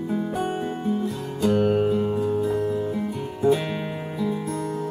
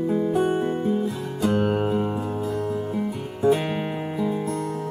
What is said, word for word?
(no speech)